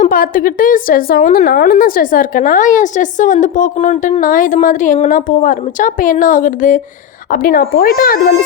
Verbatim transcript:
பார்த்துக்கிட்டு ஸ்ட்ரெஸ்ஸாக வந்து நானும் தான் ஸ்ட்ரெஸ்ஸாக இருக்கேன். நான் என் ஸ்ட்ரெஸ்ஸை வந்து போக்கணுன்ட்டு நான் இது மாதிரி எங்கன்னா போக ஆரம்பித்தா அப்போ என்ன ஆகுறது? அப்படி நான் போயிட்டா அது வந்து